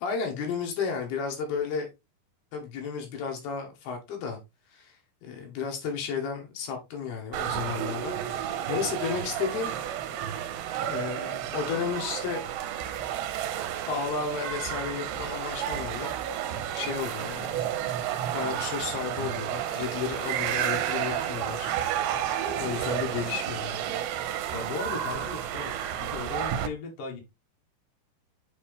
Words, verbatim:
Aynen günümüzde yani biraz da böyle tabii günümüz biraz daha farklı da e, biraz da bir şeyden saptım yani o zamanlarda. Neyse demek istediğim e, o dönem işte ağlarla vesaire anlaşmalarla şey oldu yani. Yani söz sahibi oldular. Dedileri alıyorlar, yatırım yapıyorlar. O yüzden de gelişmiyor. Ya bu arada devlet daha